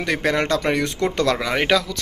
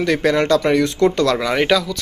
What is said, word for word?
কিন্তু এই প্যানেলটা আপনারা ইউজ করতে পারবেন। আর এটা হচ্ছে